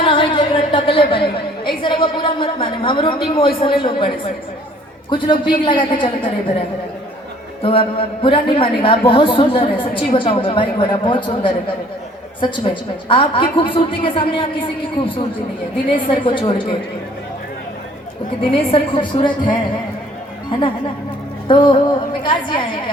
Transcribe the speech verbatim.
ना है जगह टकले बने एक जरा को पूरा मत माने हमरो टीम में वैसे लोग बड़े कुछ लोग बीक लगा के चलते रहे इधर तो अब बुरा नहीं मानेगा आप बहुत सुंदर है सच्ची बताऊंगा भाई गोरा बहुत सुंदर है सच में आपकी खूबसूरती के सामने आप किसी की खूबसूरती नहीं है दिनेश सर को छोड़ के क्योंकि दिनेश सर खूबसूरत है है ना तो विकास जी आए